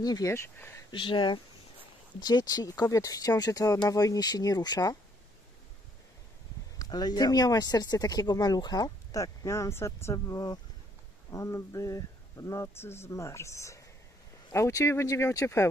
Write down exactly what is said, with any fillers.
Nie wiesz, że dzieci i kobiet w ciąży to na wojnie się nie rusza? Ale ja... Ty miałaś serce takiego malucha? Tak, miałam serce, bo on by w nocy zmarzł. A u Ciebie będzie miał ciepło.